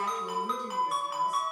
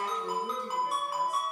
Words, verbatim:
Rolling in this house.